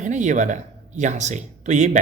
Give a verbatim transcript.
है ना, ये वाला यहाँ से, तो ये